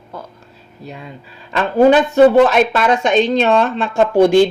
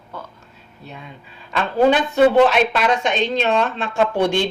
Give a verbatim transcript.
Po. Yan. Ang unang subo ay para sa inyo, mga kapudi.